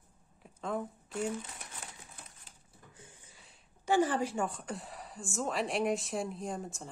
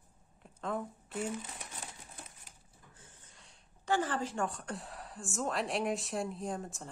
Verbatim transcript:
Gehen. Dann habe ich noch so ein Engelchen hier mit so einer